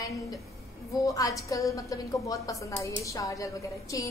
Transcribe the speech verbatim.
and वो आजकल मतलब इनको बहुत पसंद आ रही है शार्जल वगैरह चेंज